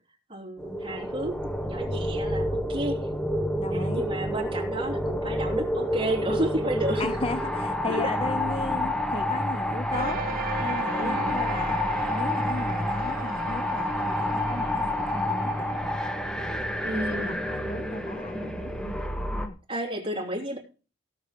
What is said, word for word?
Ừ, hài hước, nhỏ nhẹ là ô kê. Đồng À, ý. nhưng mà bên cạnh đó là cũng phải đạo đức ô kê nữa thì mới được. À, thì, à, đương nhiên thì có nhiều yếu tố, nhưng mà để giống như là nếu mà nói người đó thì mình biết là người ta phải có một cái sự thông minh nhất định, sự Ừm. độc lập nhất định. Ừm. Ê, này tui đồng ý với b